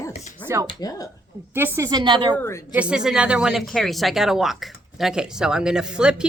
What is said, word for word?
Yes. Right. So yeah. This is another. Courage. This is another one of Carrie. So I got to walk. Okay. So I'm going to flip you.